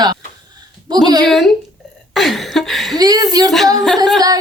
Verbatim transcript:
Bugün, Bugün biz Yurttan Sesler